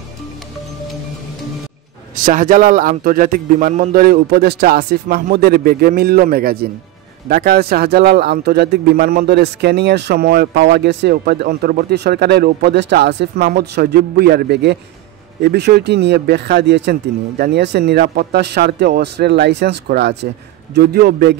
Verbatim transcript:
শাহজালাল আন্তর্জাতিক বিমানবন্দরে উপদেষ্টা আসিফ মাহমুদের বেগে মিলল ম্যাগাজিন। ঢাকার শাহজালাল আন্তর্জাতিক বিমানবন্দরে স্ক্যানিংয়ের সময় পাওয়া গেছে অন্তর্বর্তী সরকারের উপদেষ্টা আসিফ মাহমুদ সজীব ভুঁইয়ার বেগে। এ বিষয়টি নিয়ে ব্যাখ্যা দিয়েছেন তিনি। জানিয়েছেন নিরাপত্তার স্বার্থে অস্ত্রের লাইসেন্স করা আছে, যদিও বেগে